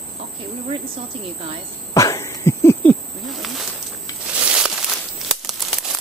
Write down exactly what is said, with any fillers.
Okay, we weren't insulting you guys. Really?